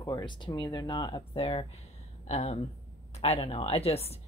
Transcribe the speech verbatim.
cores. To me, they're not up there. Um, I don't know. I just,